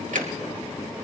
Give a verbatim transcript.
(no speech)